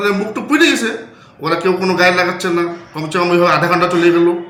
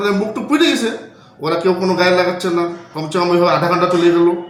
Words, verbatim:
মুখটা পুড়ে গেছে, ওরা কেউ কোনো গায়ে লাগাচ্ছে না, কমসে কম ওইভাবে আধা ঘন্টা চলে গেলো।